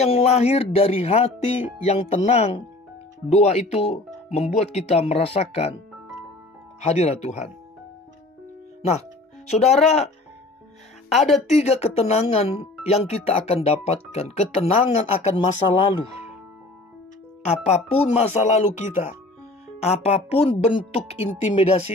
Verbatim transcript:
yang lahir dari hati yang tenang. Doa itu membuat kita merasakan hadirat Tuhan. Nah, saudara, ada tiga ketenangan yang kita akan dapatkan. Ketenangan akan masa lalu. Apapun masa lalu kita, apapun bentuk intimidasi